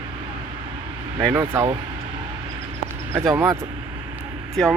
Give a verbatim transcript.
ไดโนเสาร์เขาจะมาเที่ยว